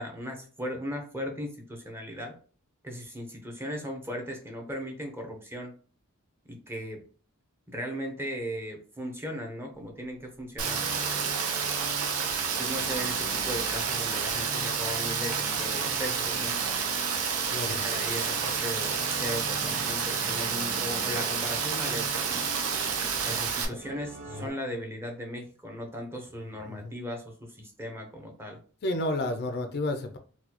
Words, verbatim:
una, fuer- una fuerte institucionalidad, que sus instituciones son fuertes, que no permiten corrupción y que realmente eh, funcionan, ¿no? Como tienen que funcionar. Pues no se ven ese tipo de casos donde la gente se acaba muy de, de los textos, ¿no? Claro. Dejar ahí esa parte de cero comparación, porque no es un- o la comparación mal hecha, ¿no? Las instituciones son la debilidad de México, no tanto sus normativas o su sistema como tal. Sí, no, las normativas se